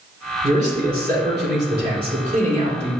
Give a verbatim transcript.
Yours, the settler takes the task of cleaning out the